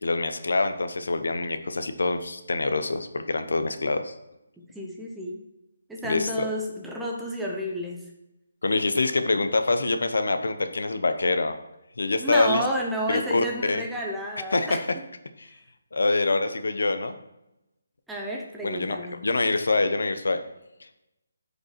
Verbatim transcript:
y los mezclaba, entonces se volvían muñecos así todos tenebrosos, porque eran todos mezclados. Sí, sí, sí. Están Listo. todos rotos y horribles. Cuando dijisteis que pregunta fácil, yo pensaba, me va a preguntar quién es el vaquero. Yo ya estaba listo. No, no, ¿Pero esa ya es por muy qué? regalada. A ver, ahora sigo yo, ¿no? A ver, Bueno, yo no, pregúntame. yo no voy a ir suave, yo no voy a ir suave.